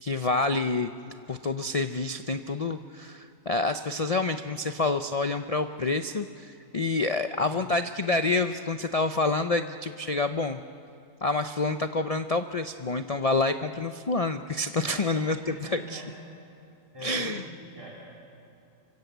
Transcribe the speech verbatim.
que vale por todo o serviço, tem tudo. É, As pessoas realmente, como você falou, só olham para o preço e é, a vontade que daria quando você estava falando é de tipo chegar, bom, ah, mas fulano tá cobrando tal preço. Bom, então vá lá e compre no fulano, porque você tá tomando meu tempo aqui. É,